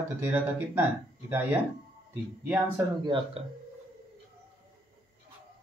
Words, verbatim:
तो तेरह का कितना है, इकाइयां तीन। ये आंसर हो गया आपका।